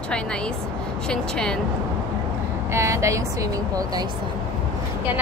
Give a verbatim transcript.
China is Shenzhen. And ay yung swimming pool, guys.